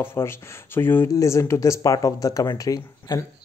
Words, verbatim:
offers. So you listen to this part of the commentary. And